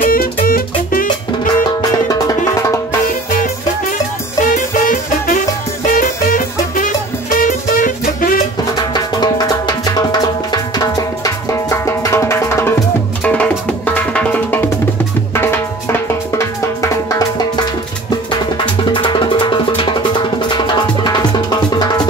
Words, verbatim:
(no speech)